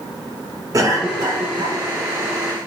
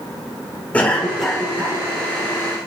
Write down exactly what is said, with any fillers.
(no speech)